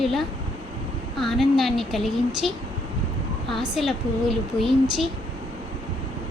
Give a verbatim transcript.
ఆనందాన్ని కలిగించి ఆశల పువ్వులు పూయించి